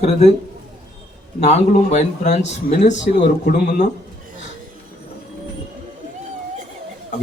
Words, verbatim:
நாங்களும் wine branch மினிஸ்ட்ரியில் ஒரு குடும்பம் தான்.